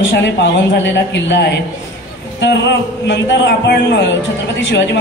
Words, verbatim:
वर्षाने पावन झालेला किल्ला आहे. तर नंतर आपण छत्रपती शिवाजी